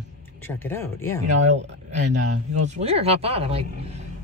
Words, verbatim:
check it out. Yeah. You know, and uh, he goes, well, here, hop on. I'm like,